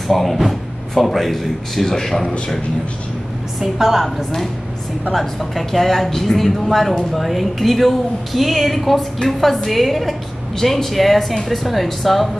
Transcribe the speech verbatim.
falam, fala pra eles aí, o que vocês acharam da Sardinha Vestida? Sem palavras, né? Sem palavras, porque aqui é a Disney do Maromba, é incrível o que ele conseguiu fazer aqui. Gente, é assim, é impressionante, só